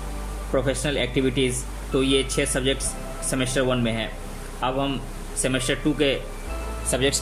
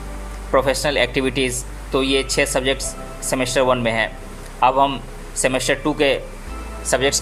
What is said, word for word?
Professional activities, तो ये छः सब्जेक्ट्स सेमेस्टर वन में हैं। अब हम सेमेस्टर टू के सब्जेक्ट्स